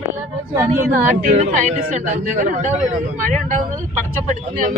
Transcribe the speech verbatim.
ഈ നാട്ടിൽ സയന്റിസ്റ്റ് ഉണ്ടാവുന്നത് ഇവരുണ്ടാവുള്ളൂ. മഴ ഉണ്ടാവുന്നത് പടച്ചപ്പെടുത്തുന്ന